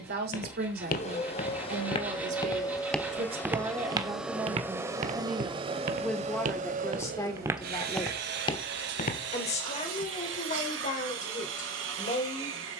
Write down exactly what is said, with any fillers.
Thousand Springs, I think, and more is buried. Twixt Florida and Baltimore and New York, with water that grows stagnant in that lake. I'm standing on the way down to it, made